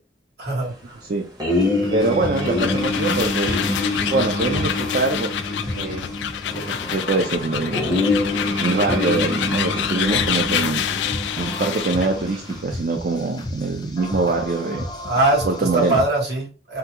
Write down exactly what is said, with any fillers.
Sí. Pero bueno, es lo que me motiva porque, bueno, podemos disfrutar eh, ¿qué puede decir? Un barrio de, ¿no? Que vivimos como que en, en parte que no era turística, sino como en el mismo barrio de Ah, eso Puerto está Moreno. padre así.